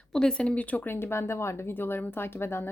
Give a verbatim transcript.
Bu desenin birçok rengi bende vardı. Videolarımı takip edenler